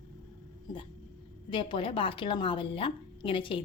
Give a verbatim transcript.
ഇതാ ഇതേപോലെ ബാക്കിയുള്ള മാവെല്ലാം ഇങ്ങനെ ചെയ്ത്